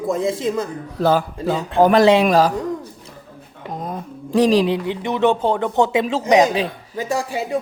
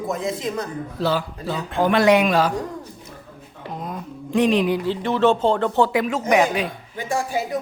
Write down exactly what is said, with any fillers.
กว่ายาชีพมั้ยเหรอเหรออ๋อมันแรงเหรออ๋อนี่นี่นี่ดูโดโพโดโพเต็มรูปแบบเลยไม่ต้องแทน